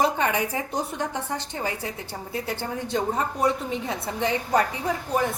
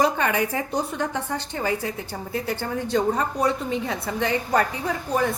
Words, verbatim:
पोळ काढायचा आहे तो सुद्धा तसाच ठेवायचा आहे त्याच्यामध्ये. त्याच्यामध्ये जेवढा पोळ तुम्ही घ्याल, समजा एक वाटीभर पोळ